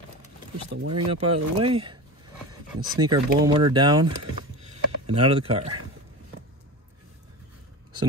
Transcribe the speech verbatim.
Push the wiring up out of the way and sneak our blow motor down and out of the car.